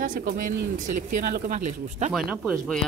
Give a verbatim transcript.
Se comen, seleccionan lo que más les gusta. Bueno, pues voy a